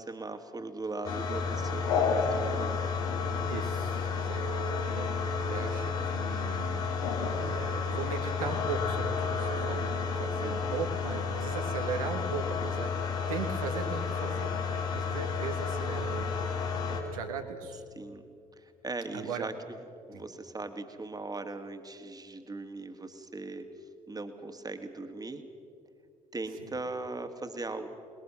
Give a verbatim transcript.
semáforo do lado da pessoa. Vou meditar um pouco sobre o que você falou, fazer um pouco mais, se acelerar um pouco, né? Tem que fazer, tem que fazer. Eu te agradeço. Sim. É, e Agora, já que você sabe que uma hora antes de dormir você não consegue dormir, sim. tenta fazer algo